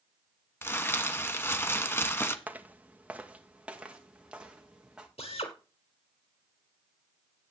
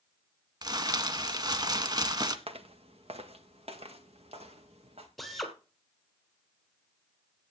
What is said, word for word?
(no speech)